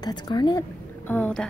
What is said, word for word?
That's garnet? Oh, that's